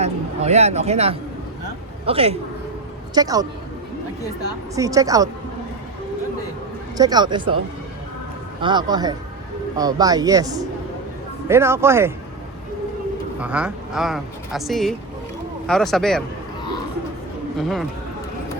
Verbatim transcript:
O yan, okay na. Huh? Okay. Check out. Aquí está. Sí, check out. ¿Dónde? Check out, eso. Ah, coge. Oh, bye, yes. Ayun na, coge. Ajá. Ah, así. Ahora saber. Uh-huh.